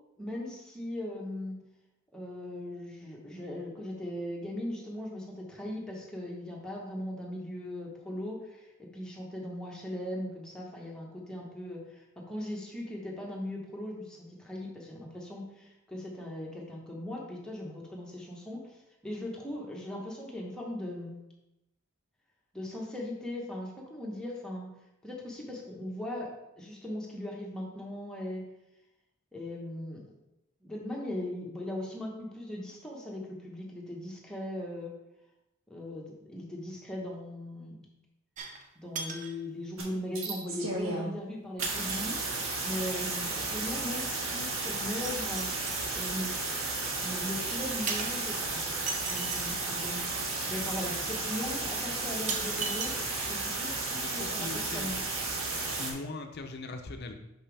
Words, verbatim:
Même si, hem, heu, je je quand j'étais gamine, justement, je me sentais trahie parce qu'il vient pas vraiment d'un milieu, heu, prolo et puis il chantait dans mon H-L-M ou comme ça. Enfin, il y avait un côté un peu, heu enfin, quand j'ai su qu'il était pas d'un milieu prolo, je me suis sentie trahie parce que j'avais l'impression que c'était un quelqu'un comme moi. Puis toi, je me retrouvais dans ses chansons. Mais je le trouve j'ai l'impression qu'il y a une forme de, mmh de sincérité, enfin, je sais pas comment dire, enfin, peut-être aussi parce qu'on on voit justement ce qui lui arrive maintenant et et mmh, Goldman, il est bon, il a aussi maintenu plus de distance avec le public. Il était discret, heu heu, d il était discret dans, mmh, dans les les journaux, les magazines, on le voyait jamais en Stereo. interview, il parlait que de lui. Mais, hem, vraiment, même si son œuvre, heu, ne ne fait le monde, hem, pardon, mais enfin voilà, peut-être moins attaché à l'œuvre de Renaud et tout aussi, heu, par Oui, je rapport sais. à sa mort. C'est moins intergénérationnel.